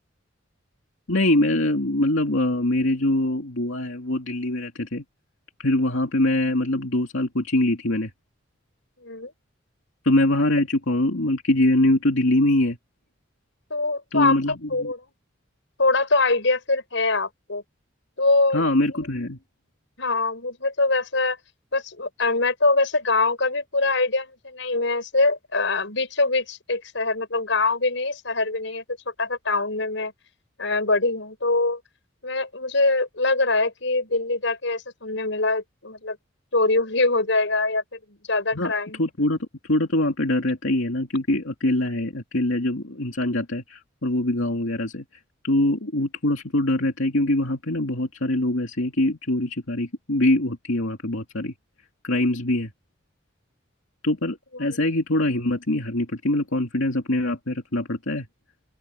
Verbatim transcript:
नहीं, मैं मतलब अ, मेरे जो बुआ हैं वो दिल्ली में रहते थे। फिर वहाँ पे मैं मतलब दो साल कोचिंग ली थी मैंने। हम्म। तो मैं वहाँ रह चुका हूँ, बल्कि जे एन यू तो दिल्ली में ही है। तो तो तो आपको मतलब थोड़ा थोड़ा तो आइडिया फिर है आपको। तो हाँ, मेरे को तो है। हाँ, मुझे तो वैसे बस अ, मैं तो वैसे गांव का भी पूरा आइडिया मुझे नहीं। मैं ऐसे अ, बीचों बीच एक शहर, मतलब गांव भी नहीं शहर भी नहीं, ऐसे छोटा सा टाउन में मैं अ, बड़ी हूँ। तो मैं मुझे लग रहा है कि दिल्ली जाके ऐसा सुनने मिला, मतलब चोरी वोरी हो जाएगा या फिर ज्यादा हाँ, क्राइम। थो, थोड़ा तो थोड़ा तो वहाँ पे डर रहता ही है ना, क्योंकि अकेला है, अकेले जब इंसान जाता है, और वो भी गाँव वगैरह से, तो वो थोड़ा सा तो डर रहता है, क्योंकि वहाँ पे ना बहुत सारे लोग ऐसे हैं कि चोरी चकारी भी होती है वहाँ पे, बहुत सारी क्राइम्स भी हैं। तो पर ऐसा है कि थोड़ा हिम्मत नहीं हारनी पड़ती, मतलब कॉन्फिडेंस अपने आप में रखना पड़ता है।